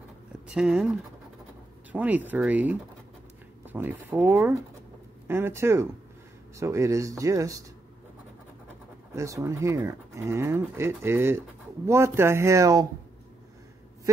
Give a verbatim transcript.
a ten, twenty-three, twenty-four, and a two. So it is just this one here. And it is, what the hell?